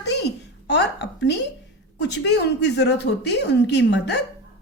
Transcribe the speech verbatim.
और अपनी कुछ भी उनकी ज़रूरत होती उनकी मदद